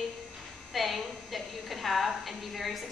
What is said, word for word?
thing that you could have and be very successful.